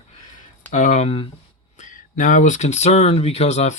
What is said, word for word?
Um, now I was concerned because I